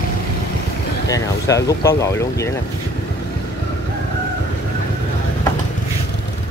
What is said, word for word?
Xe nào sơ rút có rồi luôn gì đó nè.